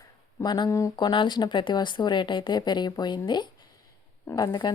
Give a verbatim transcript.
మనం కొనాల్సిన ప్రతి వస్తువు రేట్ అయితే పెరిగిపోయింది. అందుకని